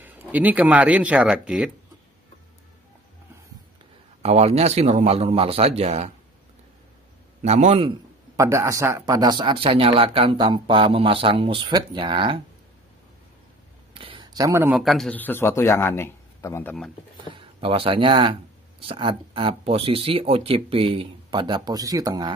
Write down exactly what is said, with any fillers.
Ini kemarin saya rakit. Awalnya sih normal-normal saja. Namun pada asa, pada saat saya nyalakan tanpa memasang MOSFET-nya, saya menemukan sesuatu yang aneh, teman-teman. Bahwasanya saat uh, posisi O C P pada posisi tengah,